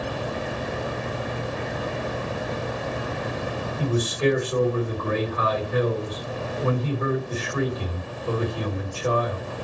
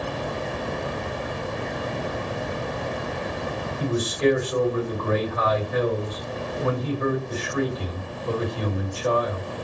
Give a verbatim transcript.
He was scarce over the great high hills when he heard the shrieking of a human child.